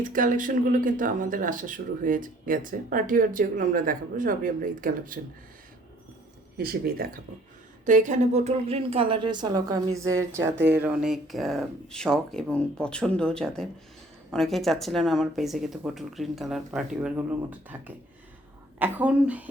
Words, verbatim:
ঈদ কালেকশনগুলো কিন্তু আমাদের আসা শুরু হয়ে গেছে। পার্টি ওয়্যার যেগুলো আমরা দেখাবো সবই আমরা ঈদ কালেকশন হিসেবেই দেখাবো। তো এখানে বোটল গ্রিন কালারের সালোয়ার কামিজের যাদের অনেক শখ এবং পছন্দ, যাদের অনেকেই চাচ্ছিলেন আমার পেজে কিন্তু বোটল গ্রিন কালার পার্টি ওয়্যারগুলোর মতো থাকে। এখন